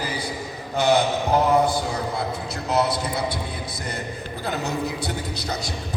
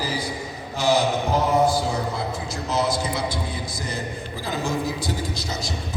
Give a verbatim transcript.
Uh, the boss or my future boss came up to me and said, we're going to move you to the construction department.